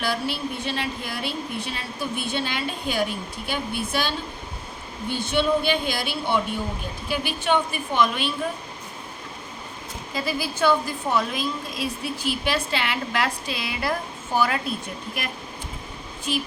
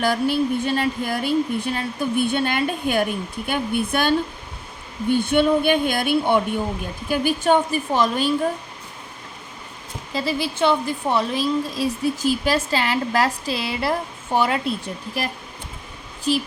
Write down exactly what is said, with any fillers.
Learning, vision and hearing, vision and तो vision and hearing, ठीक है, विजन विजुअल हो गया, हेयरिंग ऑडियो हो गया, ठीक है। विच ऑफ द फॉलोइंग कहते हैं which of the following is the cheapest and best add for a teacher, ठीक है। चीप